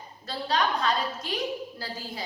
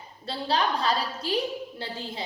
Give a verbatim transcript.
गंगा भारत की नदी है।